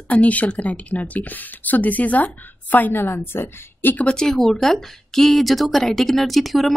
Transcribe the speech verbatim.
Initial kinetic energy. So this is are final answer. एक बच्चे होर गल कि जो काइनेटिक एनर्जी थ्योरम